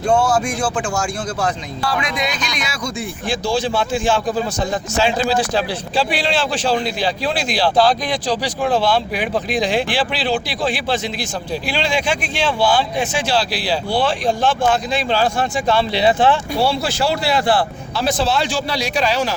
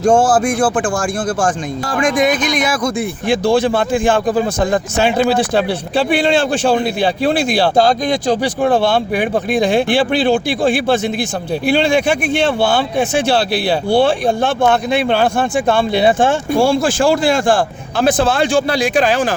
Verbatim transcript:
जो अभी जो पटवारियों के पास नहीं है। आपने देख ही लिया खुद ही, ये दो जमातें थी आपके ऊपर मसलत सेंटर में एस्टेब्लिश, कभी इन्होंने आपको शौर नहीं दिया। क्यों नहीं दिया? ताकि ये चौबीस करोड़ अवाम भेड़ बकरी रहे, ये अपनी रोटी को ही बस जिंदगी समझे। इन्होंने देखा कि ये अवाम कैसे जा गई है। वो अल्लाह पाक ने इमरान खान से काम लेना था, कौम को शौर देना था। अब मैं सवाल जो अपना लेकर आया हूँ ना,